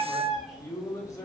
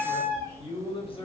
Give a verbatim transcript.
You will observe